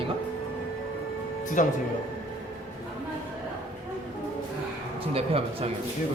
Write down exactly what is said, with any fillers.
두 장 제외하고. 지금 내 패가 몇 장이야?